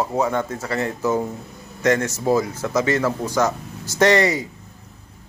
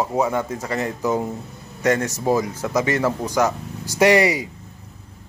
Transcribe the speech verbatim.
pakuha natin sa kanya itong tennis ball sa tabi ng pusa. Stay!